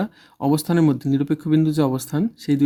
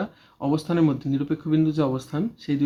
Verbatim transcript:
অবস্থানের মধ্যে নিরপেক্ষ বিন্দু যে অবস্থান সেই